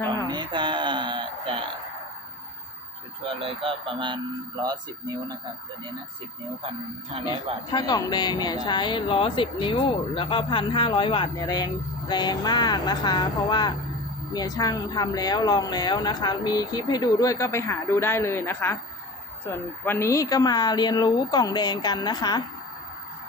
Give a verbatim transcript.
กล่องนี้ถ้าจะชัวร์เลยก็ประมาณล้อสิบนิ้วนะครับตัวนี้นะสิบนิ้วพันห้าร้อยวัตต์ถ้ากล่องแดงเนี่ยใช้ล้อสิบนิ้วแล้วก็พันห้าร้อยวัตต์เนี่ยแรงแรงมากนะคะเพราะว่าเมียช่างทำแล้วลองแล้วนะคะมีคลิปให้ดูด้วยก็ไปหาดูได้เลยนะคะส่วนวันนี้ก็มาเรียนรู้กล่องแดงกันนะคะ